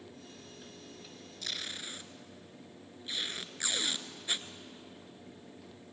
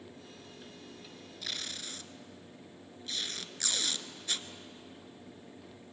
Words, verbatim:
(no speech)